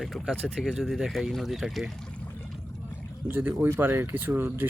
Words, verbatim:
একটু কাছে থেকে যদি দেখাই নদীটাকে, যদি ওই পারে কিছু